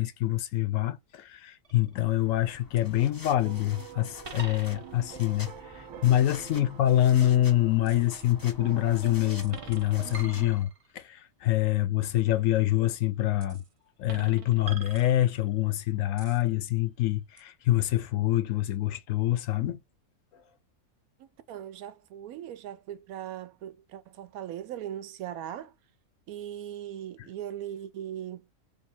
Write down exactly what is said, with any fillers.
que você vá. Então eu acho que é bem válido, as- é, assim, né? Mas assim, falando mais assim um pouco do Brasil mesmo, aqui na nossa região, é, você já viajou assim para ali para o Nordeste, alguma cidade assim que, que você foi, que você gostou, sabe? Então, eu já fui, eu já fui para para Fortaleza, ali no Ceará, e, e ali.